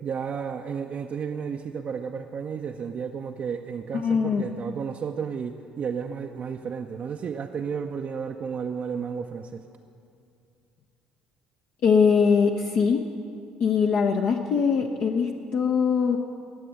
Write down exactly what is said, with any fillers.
ya en, en estos días vino de visita para acá, para España, y se sentía como que en casa mm. porque estaba con nosotros y, y allá es más, más diferente. No sé si has tenido la oportunidad de hablar con algún alemán o francés. Eh, sí, y la verdad es que he visto